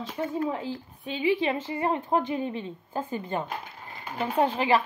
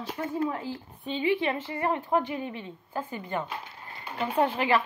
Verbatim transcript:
Choisis-moi I. C'est lui qui va me choisir les trois Jelly Belly. Ça, c'est bien. Comme ça, je regarde